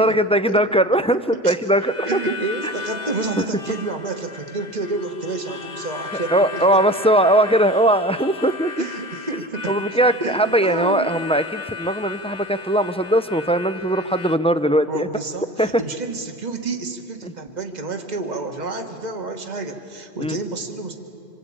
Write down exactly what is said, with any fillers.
كده اكيد هكر اكيد هكر اوعى بس اوعى اوعى كده اوعى هو كده حبه يعني هو هم اكيد في دماغهم ان انت حبه كده تطلع مسدس وفاهم انت تضرب حد بالنار دلوقتي يعني بالظبط المشكله ان السكيورتي السكيورتي بتاع البنك كان واقف كده وعشان عارف الفئه ما عملش حاجه والتانيين باصين له